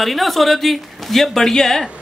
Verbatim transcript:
ना सौरभ जी, ये बढ़िया है,